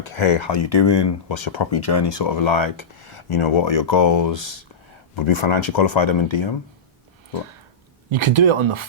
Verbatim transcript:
hey, how you doing? What's your property journey sort of like? You know, what are your goals? Would we financially qualify them in D M? What? You could do it on the